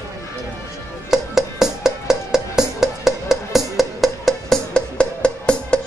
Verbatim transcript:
(no speech)